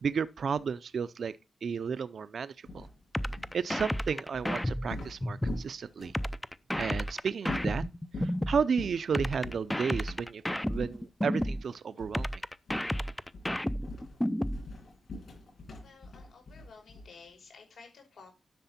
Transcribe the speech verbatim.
bigger problems feels like a little more manageable. It's something I want to practice more consistently. And speaking of that, how do you usually handle days when you when everything feels overwhelming? Well, on overwhelming days, I try to focus